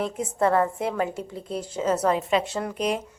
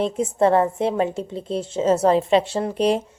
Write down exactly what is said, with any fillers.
किस तरह से मल्टीप्लिकेशन सॉरी फ्रैक्शन के